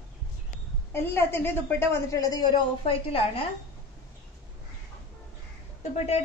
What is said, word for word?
എല്ലാത്തിന്റെയും ദുപ്പട്ട വന്നിട്ടുള്ളത് ഈ ഒരു ഓഫ് വൈറ്റിലാണ്. ദുപ്പട്ടയുടെ